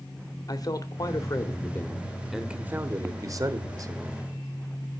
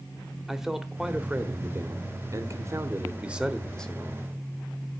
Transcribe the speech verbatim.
I felt quite afraid in the beginning, and confoundedly besotted myself.